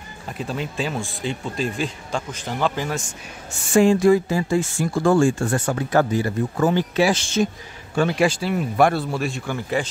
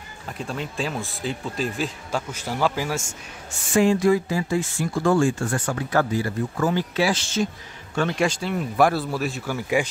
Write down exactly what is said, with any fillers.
Aqui também temos Apple T V, está custando apenas cento e oitenta e cinco doletas essa brincadeira, viu? Chromecast, Chromecast tem vários modelos de Chromecast.